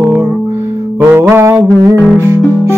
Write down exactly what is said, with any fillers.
Oh, I wish